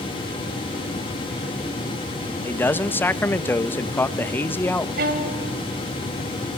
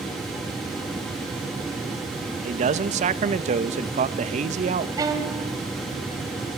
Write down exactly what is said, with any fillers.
A dozen Sacramentos had caught the hazy outline.